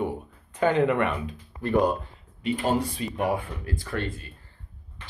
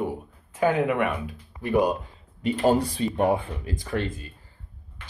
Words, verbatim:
Turn it around. We got the ensuite bathroom. It's crazy.